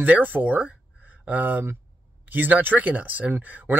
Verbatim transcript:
Therefore, um, he's not tricking us, and we're not